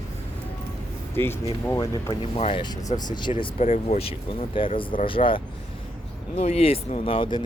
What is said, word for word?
Ти їхньої мови не розумієш. Це все через переводчик. Воно тебе роздражає. Ну, є, ну, на один